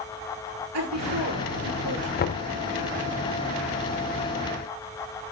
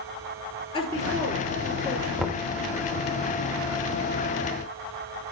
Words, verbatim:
As before, unfortunately.